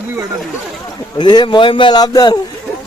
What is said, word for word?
Ini mau email Abdul.